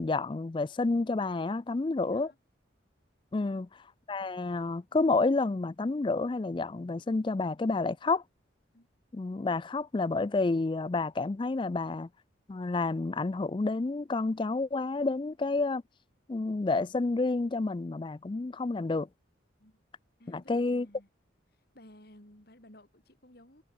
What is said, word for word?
dọn vệ sinh cho bà á, tắm rửa. Ừ. Bà cứ mỗi lần mà tắm rửa hay là dọn vệ sinh cho bà cái bà lại khóc. Ừ, bà khóc là bởi vì ờ, bà cảm thấy là bà ờ, làm ảnh hưởng đến con cháu quá, đến cái ờ, ừ, vệ sinh riêng cho mình mà bà cũng không làm được. À, Mà cái bà bà bà bà nội của chị cũng giống